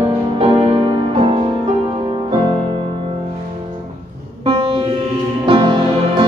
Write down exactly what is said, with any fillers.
(no speech)